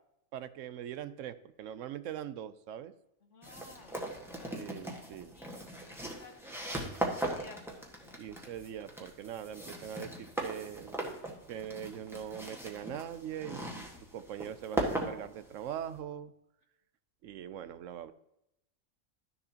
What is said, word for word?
para que me dieran tres, porque normalmente dan dos, ¿sabes? Sí, sí. quince días, porque nada, empiezan a decir que, que ellos no meten a nadie, y tu compañero se va a encargar de trabajo, y bueno, bla, bla, bla.